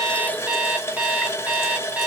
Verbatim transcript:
(no speech)